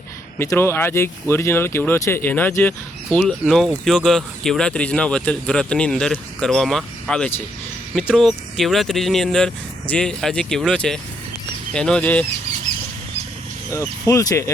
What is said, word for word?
મિત્રો આ જે ઓરિજિનલ કેવડો છે એના જ ફૂલનો ઉપયોગ કેવડા ત્રીજના વ્રતની અંદર કરવામાં આવે છે। મિત્રો કેવડા ત્રીજની અંદર જે આ જે કેવડો છે એનો જે ફૂલ છે